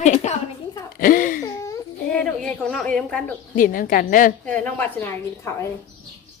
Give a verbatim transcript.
กินข้าวนี่กินข้าวเอ้ดุเอ้ของน้องเอ้น้ำกันดุดินน้ำกันเด้อเออน้องบัตรชนะกินข้าวไอ้นี่